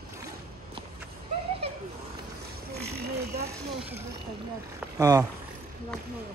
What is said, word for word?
اه